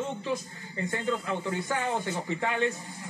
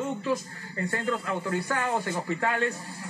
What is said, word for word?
productos en centros autorizados, en hospitales